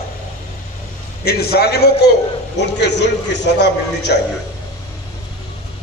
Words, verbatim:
इन जालिमों को उनके जुल्म की सजा मिलनी चाहिए।